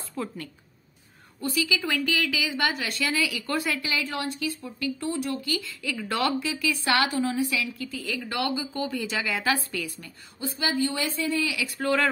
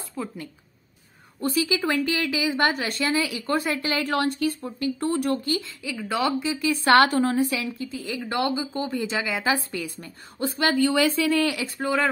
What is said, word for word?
Sputnik. उसी के अट्ठाईस डेज बाद रशिया ने एक और सैटेलाइट लॉन्च की, स्पुतनिक टू, जो कि एक डॉग के साथ उन्होंने सेंड की थी। एक डॉग को भेजा गया था स्पेस में। उसके बाद यूएसए ने एक्सप्लोरर